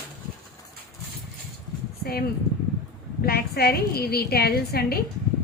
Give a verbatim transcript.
Same black sari, ఇవి tassels అండి.